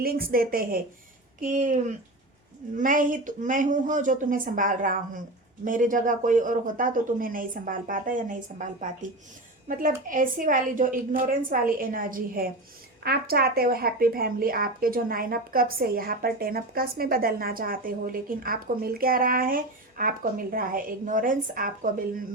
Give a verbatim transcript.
Links देते हैं कि मैं ही मैं हूँ हो जो तुम्हें संभाल रहा हूँ, मेरी जगह कोई और होता तो तुम्हें नहीं संभाल पाता या नहीं संभाल पाती। मतलब ऐसी वाली जो इग्नोरेंस वाली एनर्जी है। आप चाहते हो हैप्पी फैमिली, आपके जो नाइन ऑफ कप्स है यहाँ पर टेन ऑफ कप्स में बदलना चाहते हो, लेकिन आपको मिल क्या रहा है, आपको मिल रहा है इग्नोरेंस, आपको मिल